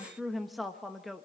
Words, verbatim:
threw himself on the goat.